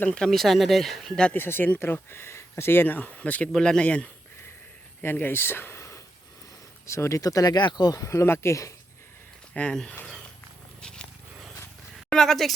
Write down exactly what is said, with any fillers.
lang kami sana dati sa sentro. Kasi yan oh, basketball na yan. Yan guys. So dito talaga ako lumaki. Yan. Mga ka-chicks,